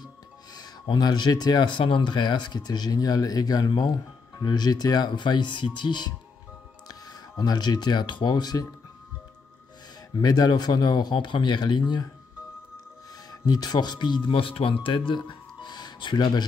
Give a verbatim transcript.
On a le G T A San Andreas qui était génial également. Le G T A Vice City. On a le G T A trois aussi. Medal of Honor en première ligne. Need for Speed Most Wanted. Celui-là, ben,